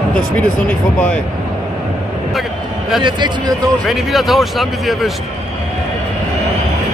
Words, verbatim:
Das Spiel ist noch nicht vorbei. Wir werden jetzt echt wieder tauschen. Wenn die wieder tauschen, haben wir sie erwischt.